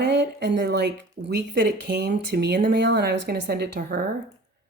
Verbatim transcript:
it and the like week that it came to me in the mail and I was going to send it to her,